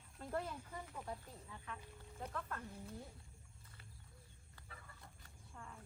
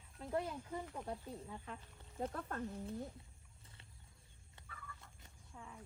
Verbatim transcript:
มันก็ยังขึ้นปกตินะคะแล้วก็ฝั่งนี้ใช่